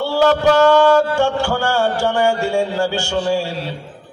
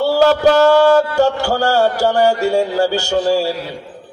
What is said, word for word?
আল্লাহ পাক তৎক্ষণাৎ জানায় দিলেন, নবী শুনেন